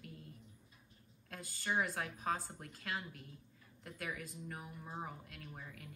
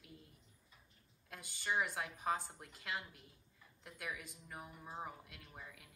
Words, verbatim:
be as sure as I possibly can be that there is no Merle anywhere in